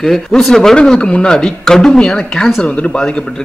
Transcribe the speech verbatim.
ஒரு சில வருடங்களுக்கு முன்னாடி கடுமையான கேன்சர் வந்துட்டு பாதிக்கப்பட்டிருக்கு.